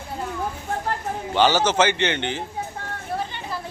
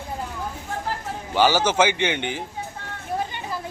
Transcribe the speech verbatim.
వాళ్ళతో ఫైట్ చేయండి.